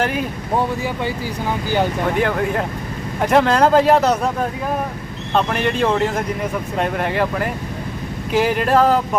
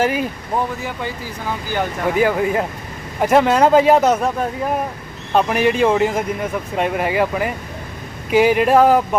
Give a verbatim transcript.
ਜੀ ਬਹੁਤ ਵਧੀਆ ਭਾਈ, ਤੁਸੀਂ ਸੁਣਾਓ ਕੀ ਹਾਲ ਚਾਲ? ਵਧੀਆ ਵਧੀਆ। ਅੱਛਾ ਮੈਂ ਨਾ ਭਾਈ ਆ ਦੱਸਦਾ ਪਿਆ ਸੀਗਾ ਆਪਣੀ ਜਿਹੜੀ ਆਡੀਅנס ਹੈ, ਜਿੰਨੇ ਸਬਸਕ੍ਰਾਈਬਰ ਹੈਗੇ ਆਪਣੇ, ਕਿ ਜਿਹੜਾ